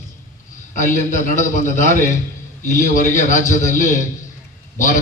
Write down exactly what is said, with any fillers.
ಅಲ್ಲಿಂದ ನಡೆದು ಬಂದ ದಾರಿ ಇಲ್ಲಿವರೆಗೆ ರಾಜ್ಯದಲ್ಲಿ ಭಾರತ